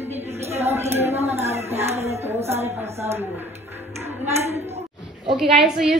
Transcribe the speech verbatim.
okay guys, तो ये